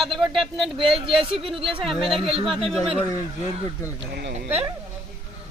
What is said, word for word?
కొట్టేస్తుందండి JCB వదిలేసి ఎమ్మెల్యేకి వెళ్ళిపోతాయి